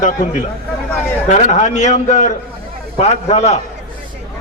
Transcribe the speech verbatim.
दाखवून दिला. कारण हा नियम जर पास झाला